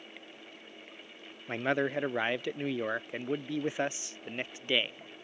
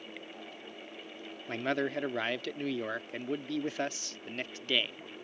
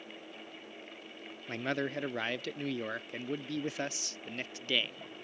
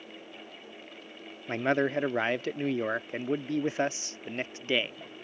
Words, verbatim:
My mother had arrived at New York and would be with us the next day.